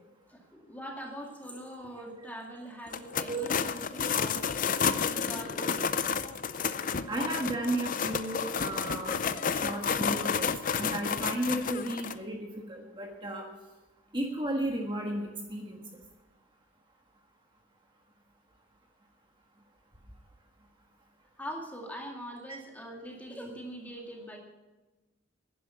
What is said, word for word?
What about solo travel? Have you I have done a few uh, short tours and I find it to be very difficult but uh, equally rewarding experiences. How so? I am always a little intimidated by